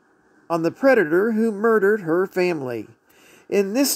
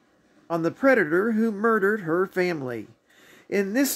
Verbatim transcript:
on the predator who murdered her family. In this